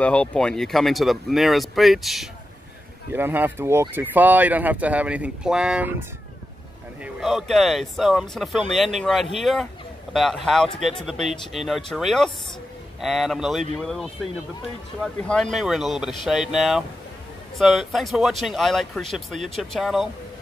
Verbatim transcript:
The whole point, you're coming to the nearest beach, you don't have to walk too far, you don't have to have anything planned, and here we are. Okay, so I'm just going to film the ending right here about how to get to the beach in Ocho Rios, and I'm going to leave you with a little scene of the beach right behind me. We're in a little bit of shade now. So thanks for watching I Like Cruise Ships, the YouTube channel.